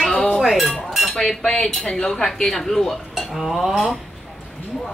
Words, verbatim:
กาแฟเป้ฉันรู้ค่ะเกย์หนับลวกอ๋อ